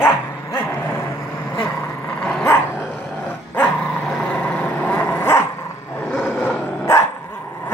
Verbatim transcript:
(no speech)